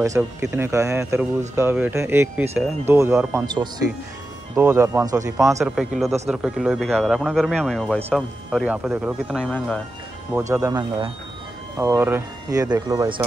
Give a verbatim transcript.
भाई सब कितने का है तरबूज का वेट है, एक पीस है दो हज़ार पाँच सौ अस्सी दो हज़ार पाँच सौ अस्सी पाँच रुपये किलो दस रुपये किलो ही बिका कर अपना गर्मियों में हो भाई साहब। और यहाँ पे देख लो कितना ही महंगा है, बहुत ज़्यादा महंगा है। और ये देख लो भाई साहब